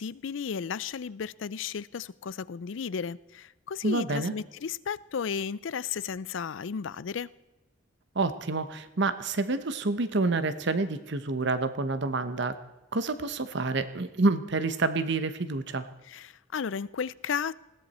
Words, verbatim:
fattibili e lascia libertà di scelta su cosa condividere, Va così bene? trasmetti rispetto e interesse senza invadere. Ottimo, ma se vedo subito una reazione di chiusura dopo una domanda, cosa posso fare per ristabilire fiducia? Allora, in quel caso